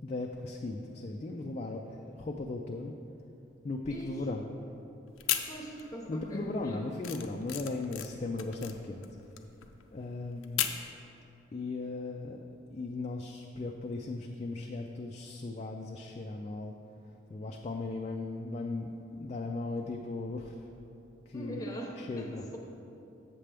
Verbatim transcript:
da época seguinte. Ou seja, tínhamos de levar roupa de outono no pico do verão. No pico do verão, não, no fim do verão, mas era ainda setembro bastante quente. Um, e, uh, e nós preocupadíssimos que íamos chegar todos suados a cheirar mal. Eu acho que o Palmeira vai-me vai dar a mão e tipo. Que cheiro.